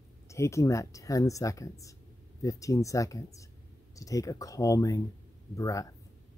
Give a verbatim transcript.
taking that ten seconds, fifteen seconds to take a calming breath.